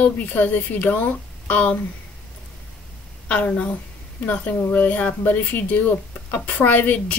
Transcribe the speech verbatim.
because if you don't, um, I don't know, nothing will really happen. But if you do, a, a private